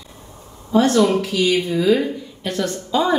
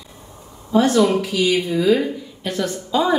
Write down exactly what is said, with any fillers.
Azon kívül ez az